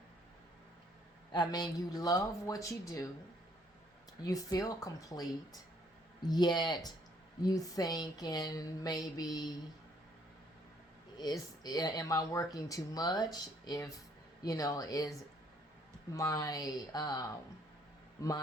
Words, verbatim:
I mean, you love what you do. You feel complete, yet you think, and maybe, is am I working too much? If, you know, is my um, my